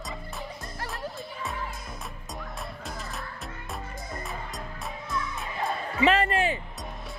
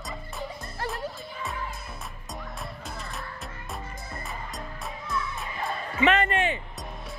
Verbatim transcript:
Mané!